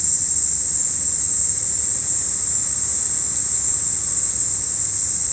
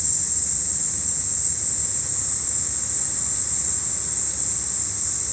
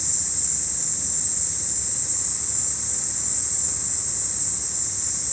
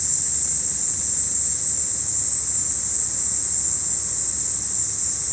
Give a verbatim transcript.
(no speech)